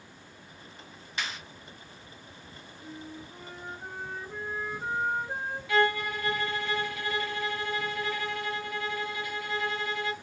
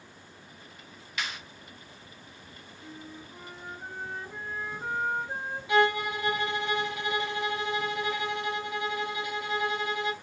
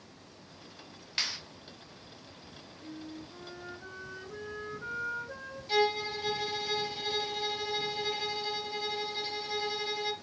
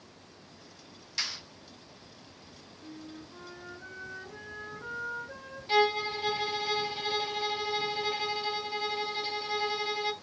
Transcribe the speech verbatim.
(no speech)